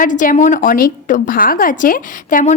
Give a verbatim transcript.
আর যেমন অনেক ভাগ আছে তেমন